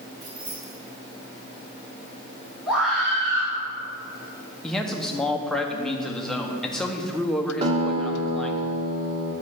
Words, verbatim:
He had some small private means of his own, and so he threw over his equipment on the client.